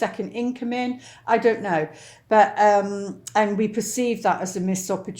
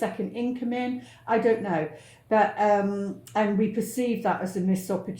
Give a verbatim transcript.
second income in. I don't know. But um, and we perceive that as a missed opportunity.